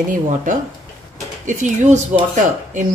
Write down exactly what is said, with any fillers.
any water. If you use water in